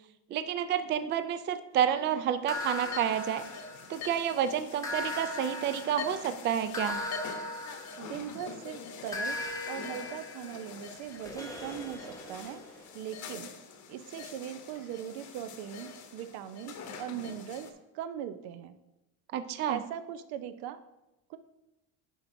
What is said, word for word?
लेकिन अगर दिन भर में सिर्फ तरल और हल्का खाना खाया जाए, तो क्या यह वजन कम करने का सही तरीका हो सकता है क्या? दिन भर सिर्फ तरल और हल्का खाना लेने से वजन कम हो सकता है, लेकिन इससे शरीर को ज़रूरी प्रोटीन, विटामिन और मिनरल्स कम मिलते हैं। अच्छा। ऐसा कुछ तरीका